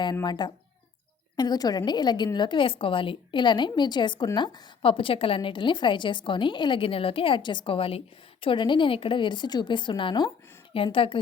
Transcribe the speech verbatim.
అన్నమాట. ఇదిగో చూడండి, ఇలా గిన్నెలోకి వేసుకోవాలి. ఇలానే మీరు చేసుకున్న పప్పు చెక్కలన్నిటిని ఫ్రై చేసుకొని ఇలా గిన్నెలోకి యాడ్ చేసుకోవాలి. చూడండి, నేను ఇక్కడ విరిసి చూపిస్తున్నాను ఎంత